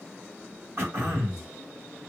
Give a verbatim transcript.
(no speech)